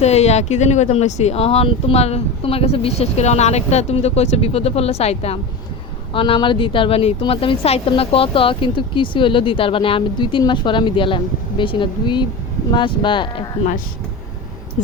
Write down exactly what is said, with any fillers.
তো ইয়া কি জানি কইতাম নাইছি অহন তোমার তোমার কাছে বিশ্বাস করে অন আরেকটা তুমি তো কইছো বিপদে পড়লে চাইতাম অন আমার দিতার বানি তোমার তো আমি চাইতাম না কত কিন্তু কিছু হইলো দিতার বানি আমি দুই তিন মাস পর আমি দিলাম বেশি না দুই মাস বা এক মাস